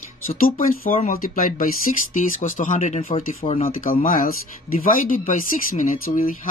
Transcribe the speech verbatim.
So two point four multiplied by sixty is equals to one hundred forty-four nautical miles, divided by six minutes, so we